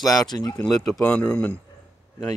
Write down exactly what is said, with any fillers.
slouching, you can lift up under them, and